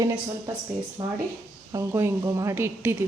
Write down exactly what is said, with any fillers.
ಏನೇ ಸ್ವಲ್ಪ ಸ್ಪೇಸ್ ಮಾಡಿ ಹಂಗೋ ಹಿಂಗೋ ಮಾಡಿ ಇಟ್ಟಿದ್ದೀವಿ.